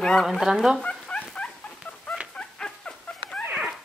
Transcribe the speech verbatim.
Va entrando.